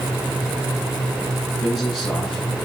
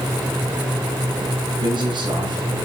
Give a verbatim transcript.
Music soft.